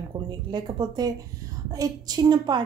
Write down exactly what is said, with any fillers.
అనుకోండి, లేకపోతే చిన్న పార్ట్